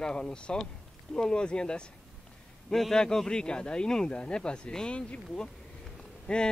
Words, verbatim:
Grava no sol, uma luazinha dessa. Não tá complicado, aí não dá, né parceiro? Bem de boa. É.